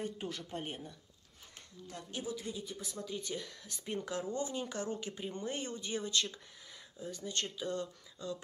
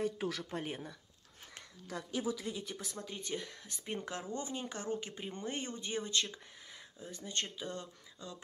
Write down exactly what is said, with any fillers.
И тоже полено. Так, и вот видите, посмотрите, спинка ровненькая, руки прямые у девочек. Значит,